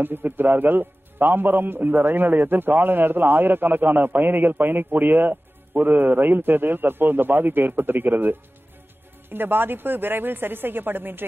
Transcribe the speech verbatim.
சந்தித்திருக்கிறார்கள். தாம்பரம் இந்த ரயில் நிலையத்தில் காலை நேரத்தில் ஆயிரக்கணக்கான பயணிகள் பயணிக்கக்கூடிய ஒரு ரயில் சேவையில் தற்போது இந்த பாதிப்பு ஏற்பட்டிருக்கிறது. இந்த பாதிப்பு விரைவில் சரி செய்யப்படும் என்று